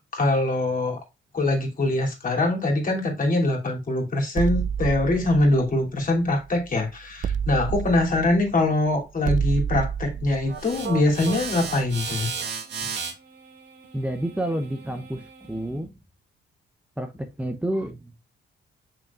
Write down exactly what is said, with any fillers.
Kalau aku lagi kuliah sekarang, tadi kan katanya delapan puluh persen teori sama dua puluh persen praktek ya. Nah, aku penasaran nih kalau lagi prakteknya itu biasanya ngapain tuh? Jadi kalau di kampusku prakteknya itu